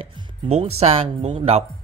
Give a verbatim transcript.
muốn sang muốn đọc